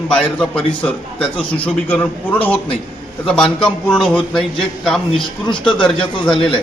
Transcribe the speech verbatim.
बाहेरचा परिसर त्याचं सुशोभीकरण पूर्ण होत नाही, त्याचं बांधकाम पूर्ण होत नाही, जे काम निष्कृष्ट दर्जाचं झालेलं आहे